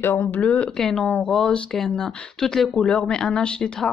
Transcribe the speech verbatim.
en bleu, كاين en rose, كاين toutes les couleurs, mais انا شريتها